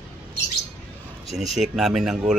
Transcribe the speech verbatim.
Sinisik namin ng gulay.